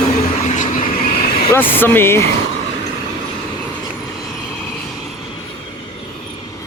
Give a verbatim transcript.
รัศมี